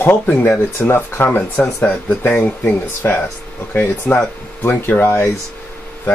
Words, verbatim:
hoping that it's enough common sense that the dang thing is fast. Okay, it's not blink your eyes.